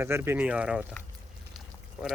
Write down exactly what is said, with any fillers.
नज़र भी नहीं आ रहा होता। और